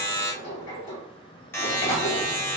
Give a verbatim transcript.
(no speech)